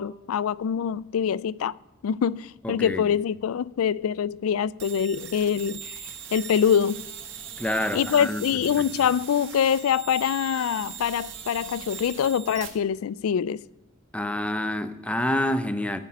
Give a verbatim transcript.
agua como tibiecita, Ok, porque pobrecito, te, te resfrías, pues el, el, el peludo. claro. Y pues Ah, y un perfecto. champú que sea para, para, para cachorritos o para pieles sensibles. Ah, ah, genial.